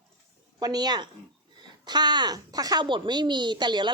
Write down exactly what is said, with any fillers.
วันนี้ถ้าถ้าข้าวบดไม่มีแต่เหลียว